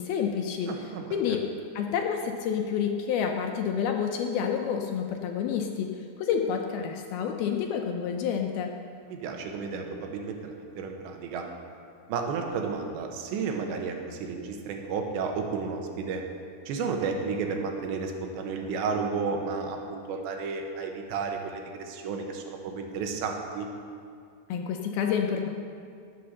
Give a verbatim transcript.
semplici. Quindi alterna sezioni più ricche a parti dove la voce e il dialogo sono protagonisti, così il podcast resta autentico e coinvolgente. Mi piace come idea, probabilmente la metterò in pratica. Ma un'altra domanda, se magari ecco, si registra in coppia o con un ospite, ci sono tecniche per mantenere spontaneo il dialogo, ma appunto andare a evitare quelle digressioni che sono poco interessanti? Eh, In questi casi è importante.